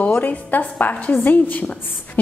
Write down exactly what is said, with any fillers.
das partes íntimas.